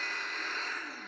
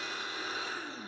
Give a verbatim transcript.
(no speech)